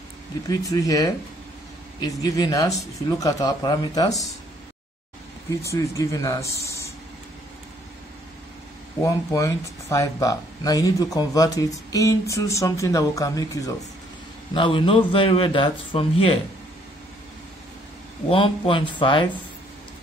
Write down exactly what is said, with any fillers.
The P two here is giving us, if you look at our parameters, P two is giving us one point five bar. Now you need to convert it into something that we can make use of. Now we know very well that from here one point five